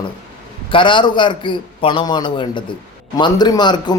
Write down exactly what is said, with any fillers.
കരാറുകാർക്ക് പണമാണ് വേണ്ടത്. മന്ത്രിമാർക്കും